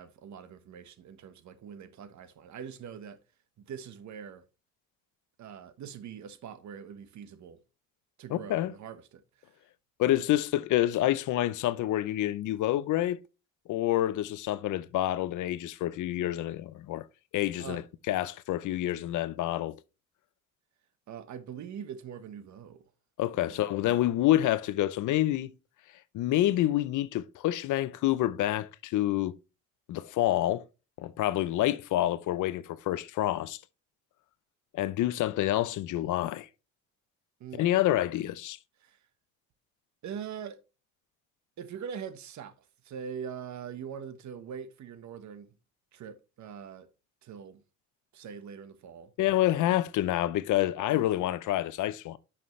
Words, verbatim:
have a lot of information in terms of like when they pluck ice wine. I just know that this is where uh, this would be a spot where it would be feasible to grow okay. and harvest it. But is this the, is ice wine something where you need a nouveau grape, or this is something that's bottled and ages for a few years and or, or ages uh, in a cask for a few years and then bottled? Uh, I believe it's more of a nouveau. Okay, so then we would have to go. So maybe, maybe we need to push Vancouver back to the fall, or probably late fall if we're waiting for first frost, and do something else in July. Mm. Any other ideas? Uh, if you're going to head south, say uh, you wanted to wait for your northern trip uh, till, say, later in the fall. Yeah, we'll have to now because I really want to try this ice one.